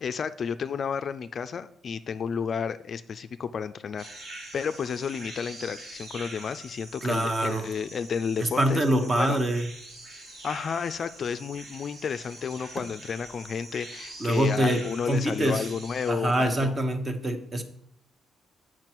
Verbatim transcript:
Exacto, yo tengo una barra en mi casa y tengo un lugar específico para entrenar, pero pues eso limita la interacción con los demás y siento que el, de- Claro, el, el del es deporte parte de es lo muy bueno. padre. Ajá, exacto, es muy, muy interesante uno cuando entrena con gente que Luego a te alguno le salió algo compites. nuevo o Ajá, algo. exactamente. Te- es